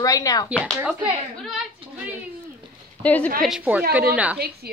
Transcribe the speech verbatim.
Right now. Yeah. First okay. What do I? What do you mean? There's a pitchfork. Good enough.